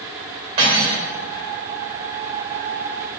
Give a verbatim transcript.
(no speech)